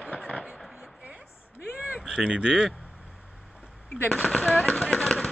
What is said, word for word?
Geen idee. Ik denk dat het... Uh,